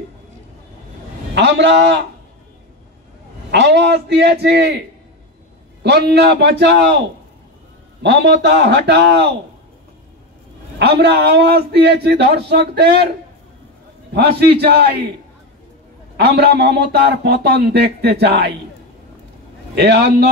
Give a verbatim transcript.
আমরা আওয়াজ দিয়েছি কন্যা বাঁচাও মমতা হটাও। আমরা আওয়াজ দিয়েছি ধর্ষকদের ফাঁসি চাই, আমরা মমতার পতন দেখতে চাই। এ আন্দোলন